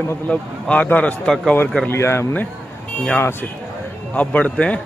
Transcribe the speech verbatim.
मतलब आधा रास्ता कवर कर लिया है हमने यहाँ से। अब बढ़ते हैं